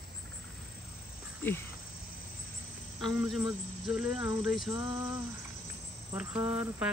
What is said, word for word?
ए आउनु चाहिँ मजाले आउँदैछ भर्खर